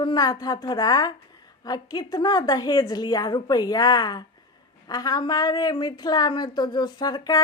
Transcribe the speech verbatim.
सुनना था थोड़ा, कितना दहेज लिया रुपया। हमारे मिथिला में तो जो सरकार